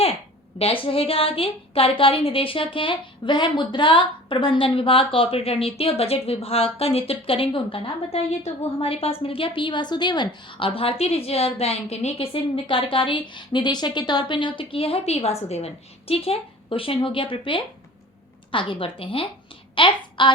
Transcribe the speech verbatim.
है, डैश रहेगा आगे। कार्यकारी निदेशक हैं वह मुद्रा प्रबंधन विभाग, कॉर्पोरेट रणनीति और बजट विभाग का नेतृत्व करेंगे, उनका नाम बताइए। तो वो हमारे पास मिल गया पी वासुदेवन। और भारतीय रिजर्व बैंक ने किसे कार्यकारी निदेशक के तौर पर नियुक्त किया है? पी वासुदेवन। ठीक है, क्वेश्चन हो गया प्रिपेयर। आगे बढ़ते हैं। एफ